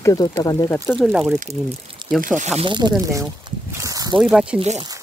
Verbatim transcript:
껴뒀다가 내가 뜯으려고 그랬더니 염소가 다 먹어버렸네요. 모이밭인데